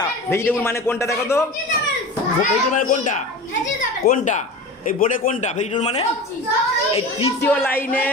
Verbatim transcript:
Vegetable মানে কোনটা দেখো তো? ভেজিটেবল মানে কোনটা? কোনটা এই বোর্ডে কোনটা ভেজিটেবল মানে? এই তৃতীয় লাইনে